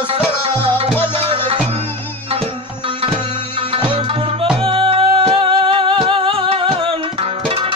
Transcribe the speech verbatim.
(no speech)